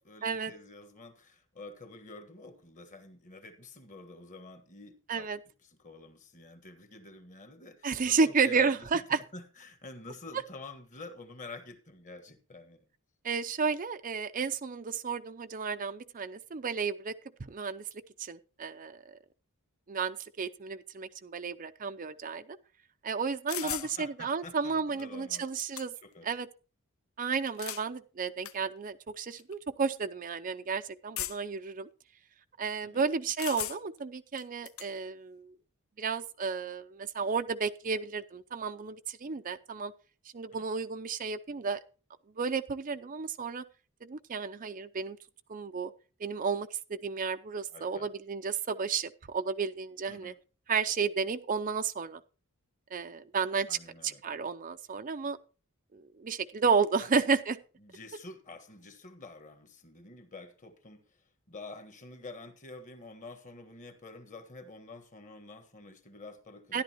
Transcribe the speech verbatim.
Öyle bir Evet. tez yazman, aaa, kabul gördü mü okulda? Sen inat etmişsin bu arada o zaman iyi takip Evet. etmişsin, kovalamışsın yani tebrik ederim yani de nasıl o Teşekkür ediyorum. kıyafeti hani nasıl tamamladılar onu merak ettim gerçekten yani. Eee, şöyle, eee, en sonunda sorduğum hocalardan bir tanesi baleyi bırakıp mühendislik için, eee, mühendislik eğitimini bitirmek için baleyi bırakan bir hocaydı. Eee, o yüzden bana da şey dedi, "A, tamam, Bu da hani, bunu romantik. çalışırız." Çok hoş. Evet. Aynen, bana ben de, eee, denk geldiğinde çok şaşırdım. "Çok hoş." dedim yani, hani, gerçekten buradan yürürüm. Hı Eee, hı. böyle bir şey oldu ama tabii ki, hani, emm, biraz, eee, mesela orada bekleyebilirdim. Tamam, bunu bitireyim de, tamam, şimdi Hı. buna uygun bir şey yapayım da böyle yapabilirdim ama sonra dedim ki, yani, "Hayır, benim tutkum bu. Benim olmak istediğim yer burası." Harika. Olabildiğince savaşıp, olabildiğince, Hı hı. hani, her şeyi deneyip ondan sonra, eee, benden Aynen çıka öyle. çıkar ondan sonra ama, ımm, bir şekilde oldu. Cesur, aslında cesur davranmışsın. Dediğin gibi belki toplum daha, hani, şunu garantiye alayım, ondan sonra bunu yaparım. Zaten hep ondan sonra, ondan sonra, işte, biraz para E